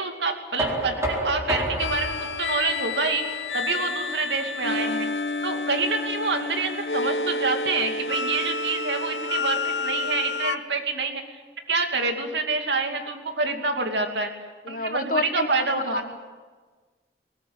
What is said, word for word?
उसका मतलब कल्चर और पेरेंटिंग के बारे में कुछ तो नॉलेज होगा ही, तभी वो दूसरे देश में आए हैं। तो कहीं न कहीं वो अंदर ही अंदर समझ तो जाते हैं कि भई ये जो चीज़ है वो इतनी वर्थ इट नहीं है, इतने रुपए की नहीं है। तो क्या करें, दूसरे देश आए हैं तो उनको खरीदना पड़ जाता है। हाँ, उनकी वो तो मजबूरी का अपने फ़ायदा उठा